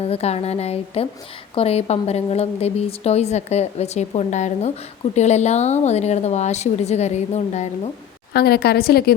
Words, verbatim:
അത് കാണാനായിട്ട്. കുറേ പമ്പരങ്ങളും ബീച്ച് ടോയ്സൊക്കെ വെച്ചേപ്പുണ്ടായിരുന്നു. കുട്ടികളെല്ലാം അതിന് കിടന്ന് വാശി പിടിച്ച് കരയുന്നുണ്ടായിരുന്നു. അങ്ങനെ കരച്ചിലൊക്കെ